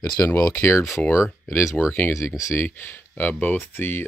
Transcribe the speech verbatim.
It's been well cared for. It is working, as you can see. Uh, both the